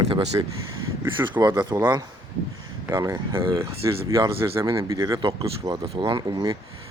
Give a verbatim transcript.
Təbəsi üç yüz kvadrat olan, yəni e, yarı zirzəminin bir yeri doqquz kvadrat olan ümumi